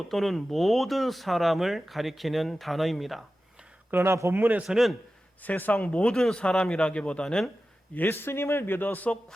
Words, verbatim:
또는 모든 사람을 가리키는 단어입니다. 그러나 본문에서는 세상 모든 사람이라기보다는 예수님을 믿어서